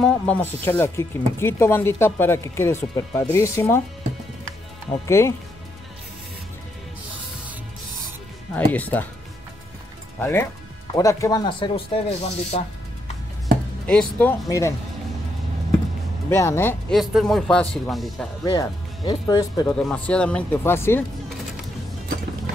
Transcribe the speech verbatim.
Vamos a echarle aquí quimiquito, bandita, para que quede súper padrísimo. Ok. Ahí está. Vale. Ahora, ¿qué van a hacer ustedes, bandita? Esto, miren. Vean, eh. Esto es muy fácil, bandita. Vean. Esto es, pero demasiadamente fácil.